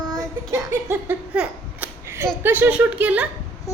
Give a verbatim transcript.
कशा शूट केलं?